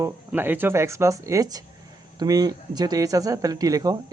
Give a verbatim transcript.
না H of x plus H, তুমি যেহেতু এইচ আছে তাহলে টি লেখো,